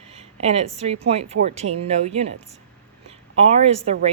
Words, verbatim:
and it's three point one four, no units. R is the rate